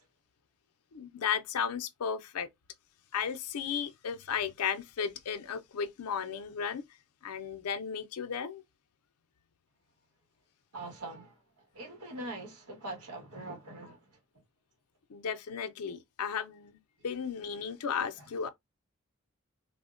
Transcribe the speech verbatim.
That sounds perfect. I'll see if I can fit in a quick morning run and then meet you there. Awesome. It'll be nice to catch up properly. Definitely. I have been meaning to ask you